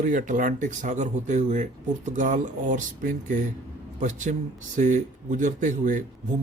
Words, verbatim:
Atlantic सागर होते हुए पुर्तगाल और स्पेन के पश्चिम से गुजरते हुए भूमि